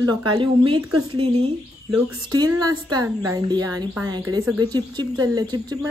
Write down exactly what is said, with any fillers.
लोकांली उमेद कसली न्ही, लोक स्टील नाचतात दांडिया आनी पांया कडेन सगळे चिपचिप जाल्ले चिपचिप